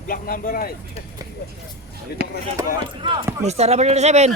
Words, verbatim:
Black number ay. Mister Number seven.